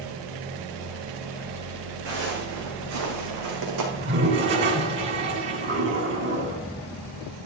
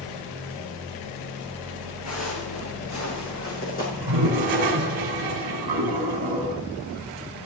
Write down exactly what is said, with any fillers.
(no speech)